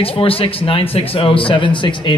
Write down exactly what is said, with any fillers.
six four six, nine six zero, seven six eight